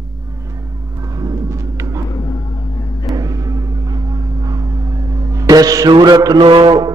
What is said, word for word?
તે સુરતનો